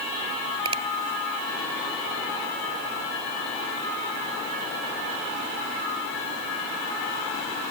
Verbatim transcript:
(no speech)